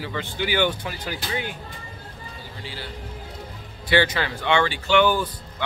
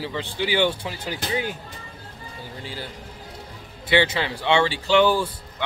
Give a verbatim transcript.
Universal Studios twenty twenty-three. Terror Tram is already closed.